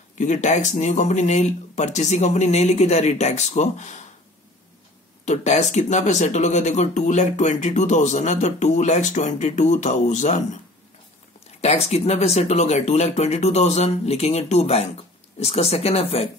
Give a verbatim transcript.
क्योंकि tax new company नहीं, purchasing company नहीं लेके जा रही टैक्स को, तो टैक्स कितना पे सेटल हो गया देखो, to lakh twenty two thousand है, तो to lakhs twenty two thousand tax कितना पे सेटल हो गया, to lakh twenty two thousand लिखेंगे टू बैंक। इसका सेकेंड इफेक्ट,